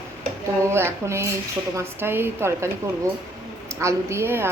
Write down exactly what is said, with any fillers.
তো এখন এই ছোটো মাছটাই তরকারি করব আলু দিয়ে